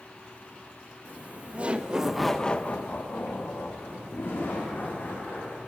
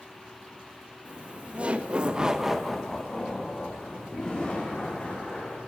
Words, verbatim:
(no speech)